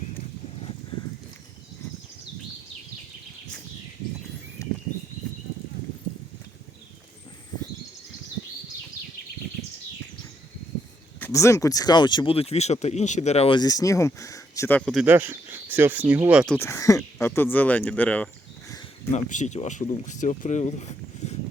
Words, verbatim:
Взимку цікаво, чи будуть вішати інші дерева зі снігом, чи так от йдеш, все в снігу, а тут, а тут зелені дерева. Напишіть вашу думку з цього приводу.